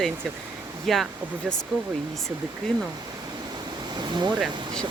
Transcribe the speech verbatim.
Я обов'язково її сюди кину в море, щоб